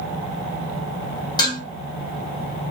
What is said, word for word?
(no speech)